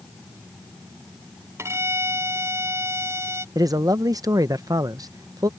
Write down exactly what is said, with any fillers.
It is a lovely story that follows. Full